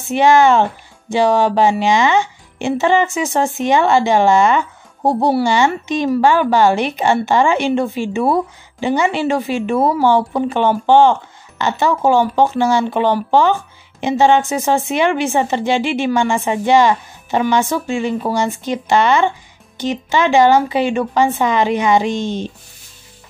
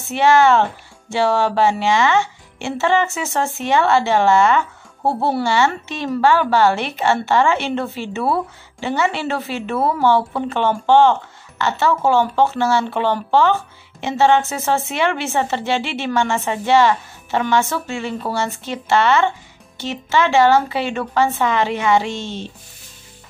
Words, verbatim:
sosial? Jawabannya, interaksi sosial adalah hubungan timbal balik antara individu dengan individu maupun kelompok, atau kelompok dengan kelompok. Interaksi sosial bisa terjadi di mana saja, termasuk di lingkungan sekitar kita dalam kehidupan sehari-hari.